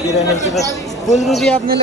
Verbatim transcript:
ये रहे full Ruby आपने